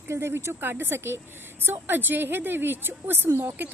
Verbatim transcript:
ਮੁਸ਼ਕਿਲ ਦੇ ਵਿੱਚੋਂ ਕੱਢ ਸਕੇ। ਸੋ ਅਜਿਹੇ ਦੇ ਵਿੱਚ ਉਸ ਮੌਕੇ